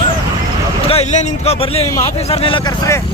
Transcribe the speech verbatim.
ಇಲ್ಲೇ ನಿಂತ್ಕೊ ಬರ್ಲಿ, ನಿಮ್ಮ ಆಫೀಸರ್ನೆಲ್ಲ ಕರ್ಸ್ರಿ.